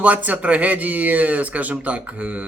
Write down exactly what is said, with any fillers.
трагедії, скажімо так,